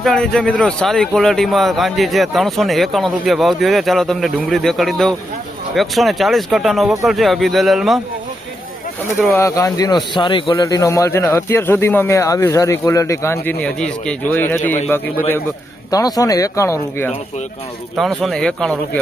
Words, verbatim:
છે મિત્રો, સારી ક્વોલિટીમાં કાંજી છે, ત્રણસો ને એકાણું રૂપિયા ભાવ થયો છે. ચાલો તમને ડુંગળી દેખાડી દઉં. એકસો ને ચાલીસ કટાનો વકલ છે અભી દલાલમાં. તો મિત્રો આ કાંજીનો સારી ક્વોલિટીનો માલ છે ને અત્યાર સુધીમાં મેં આવી સારી ક્વોલિટી કાંજીની હજી કે જોઈ નથી. બાકી બધે ત્રણસો ને એકાણું રૂપિયા ત્રણસો ને એકાણું રૂપિયા